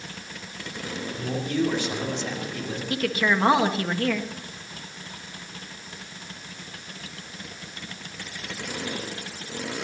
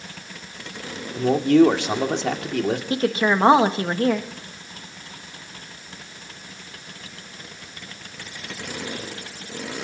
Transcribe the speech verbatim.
Won't you or some of us have to be lifted? He could cure them all if he were here.